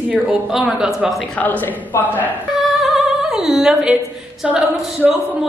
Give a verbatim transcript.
Hierop. Oh my god, wacht. Ik ga alles even pakken. I love it. Ze hadden ook nog zoveel mooie